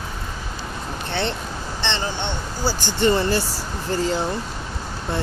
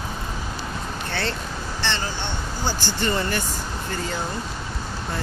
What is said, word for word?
Okay, I don't know what to do in this video.